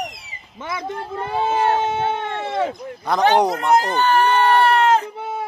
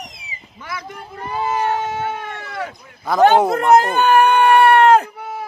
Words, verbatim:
Mardum buraya! Ana o, o.